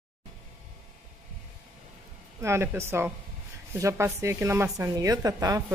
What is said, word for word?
Olha, pessoal, eu já passei aqui na maçaneta, tá?